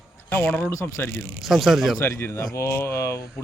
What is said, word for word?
ഓണറോട് സംസാരിച്ചിരുന്നു സംസാരിച്ചിരുന്നു അപ്പോൾ